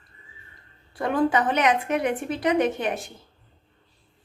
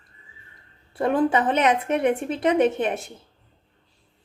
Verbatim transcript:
চলুন তাহলে আজকের রেসিপিটা দেখে আসি।